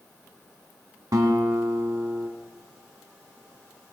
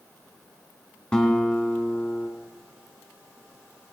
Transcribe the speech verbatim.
(no speech)